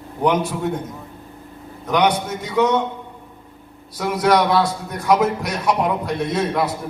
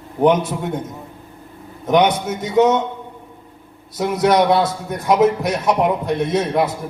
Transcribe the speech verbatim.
원초기는 राजनीति को संजय राजनीति खबै फै हपारो फैलायो राजनीति